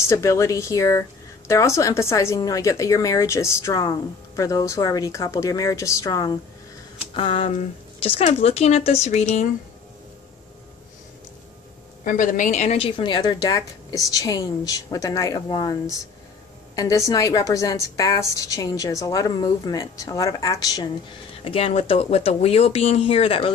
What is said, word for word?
stability here. They're also emphasizing, you know, your, your marriage is strong. For those who are already coupled, your marriage is strong. Um, just kind of looking at this reading. Remember, the main energy from the other deck is change with the Knight of Wands. And this Knight represents fast changes, a lot of movement, a lot of action. Again, with the with the wheel being here, that really